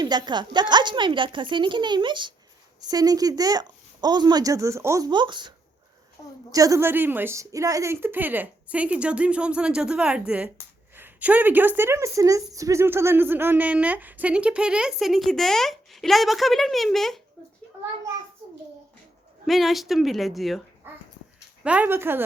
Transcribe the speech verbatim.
Bir dakika. Bir dakika açmayın bir dakika. Seninki neymiş? Seninki de Ozma cadı. Ozbox cadılarıymış. İlayda de peri. Seninki cadıymış oğlum, sana cadı verdi. Şöyle bir gösterir misiniz sürpriz yumurtalarınızın önlerini? Seninki peri, seninki de... İlayda bakabilir miyim bir? Ben açtım bile diyor. Ver bakalım.